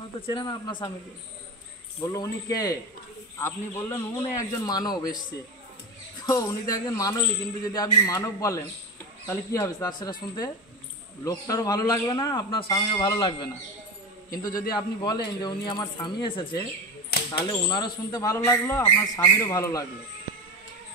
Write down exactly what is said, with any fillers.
তো চেনে না আপনার স্বামীকে। বললো উনি কে? আপনি বললেন উনি একজন মানব এসছে। তো উনি তো একজন মানবই, কিন্তু যদি আপনি মানব বলেন তাহলে কী হবে? তার সেটা শুনতে লোকটারও ভালো লাগবে না, আপনার স্বামীও ভালো লাগবে না। কিন্তু যদি আপনি বলেন যে উনি আমার স্বামী এসেছে, তাহলে ওনারও শুনতে ভালো লাগলো, আপনার স্বামীরও ভালো লাগলো।